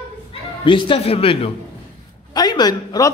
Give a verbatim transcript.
بيستفهم منه. أيمن رد